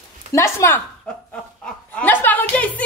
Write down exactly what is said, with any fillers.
Nashma. Nashma, reviens ici.